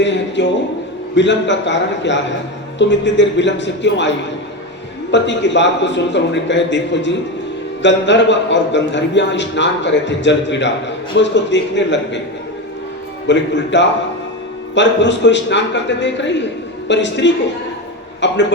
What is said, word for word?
क्यों? विलंब का कारण क्या है? तुम इतनी देर विलंब से क्यों आई हो? पति की बात को सुनकर उन्हें कहे, देखो जी, गंधर्व और गंधर्वियां स्नान करे थे जल क्रीड़ा, वो इसको देखने लग गई। बोले उल्टा, पर पुरुष को स्नान करते देख रही है, पर स्त्री को अपने